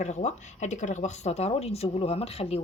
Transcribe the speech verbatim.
الرغوه. هذيك الرغوه خصها ضروري نزولوها، ما نخليوها